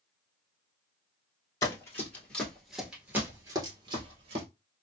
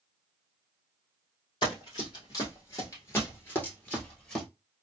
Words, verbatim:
(no speech)